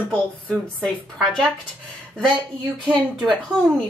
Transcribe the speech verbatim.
simple food safe project that you can do at home. You